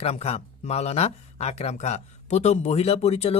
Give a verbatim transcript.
আক্রাম খা মাওলানা আকরাম খা প্রথম মহিলা পরিচালক